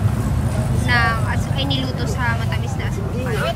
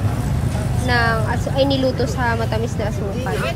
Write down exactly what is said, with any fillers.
na ay niluto sa matamis na asukal.